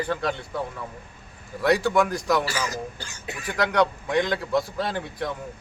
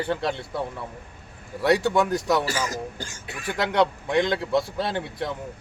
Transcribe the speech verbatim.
Ration కార్డులు ఇస్తూ ఉన్నాము, రైతు బంధు ఇస్తూ ఉన్నాము, ఉచితంగా మహిళలకి బస్సు ప్రయాణం ఇచ్చాము.